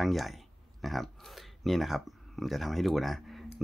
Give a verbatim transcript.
ตั้งใหญ่นะครับนี่นะครับผมจะทำให้ดูนะ